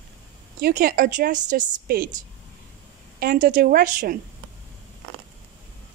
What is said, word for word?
You can adjust the speed and the direction.